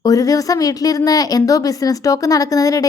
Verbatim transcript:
ഒരു ദിവസം വീട്ടിലിരുന്ന് എന്തോ ബിസിനസ് ടോക്ക് നടക്കുന്നതിനിടയിൽ